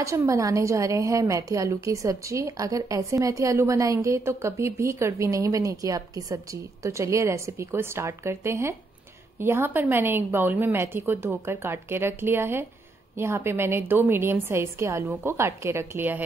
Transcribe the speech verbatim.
आज हम बनाने जा रहे हैं मेथी आलू की सब्जी। अगर ऐसे मेथी आलू बनाएंगे तो कभी भी कड़वी नहीं बनेगी आपकी सब्जी। तो चलिए रेसिपी को स्टार्ट करते हैं। यहाँ पर मैंने एक बाउल में मेथी को धोकर काट के रख लिया है। यहाँ पे मैंने दो मीडियम साइज के आलूओं को काट के रख लिया है।